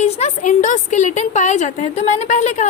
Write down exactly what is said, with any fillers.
Endoskeleton पाए जाते हैं। तो मैंने पहले कहा